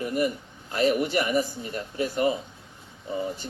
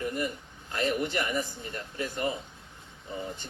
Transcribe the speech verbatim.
는 아예 오지 않았습니다. 그래서 어, 지금